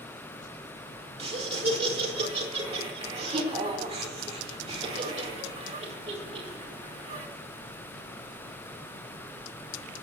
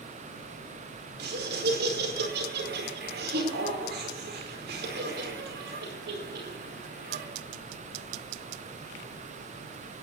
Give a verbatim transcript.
(no speech)